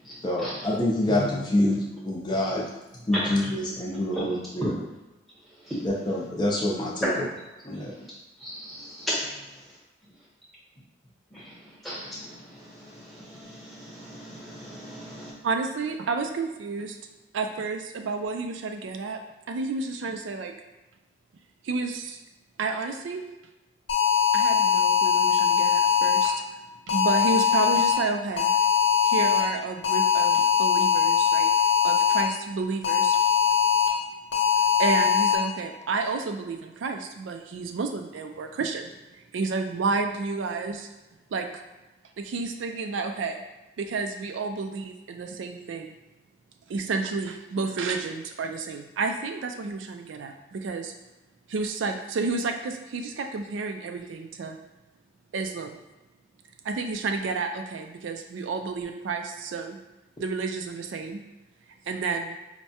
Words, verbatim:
So I think you got confused who God, who Jesus, and who the Holy Spirit. That's what, that's what my take on that. Honestly, I was confused at first about what he was trying to get at. I think he was just trying to say, like, he was, I honestly, I had no clue what he was trying to get at first. But he was probably just like, okay, here are a group of believers, right, of Christ believers. And he's like, okay, I also believe in Christ, but he's Muslim and we're Christian. And he's like, why do you guys, like, like he's thinking that, okay, because we all believe in the same thing. Essentially, both religions are the same. I think that's what he was trying to get at, because he was like, so he was like, because he just kept comparing everything to Islam. I think he's trying to get at, okay, because we all believe in Christ, so the religions are the same. And then